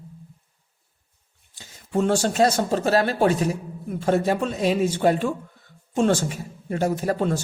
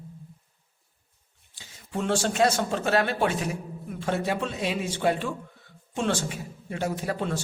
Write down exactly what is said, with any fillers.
पूर्ण संख्या संपर्क में आम पढ़ी for example N is equal to पूर्ण संख्या जोटा को थिला पूर्ण